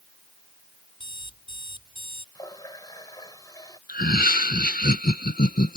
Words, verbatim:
(no speech)